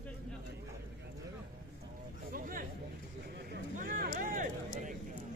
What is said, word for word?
Go,